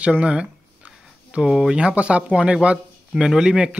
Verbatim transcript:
चलना है। तो यहाँ पास आपको आने के बाद मैनुअली में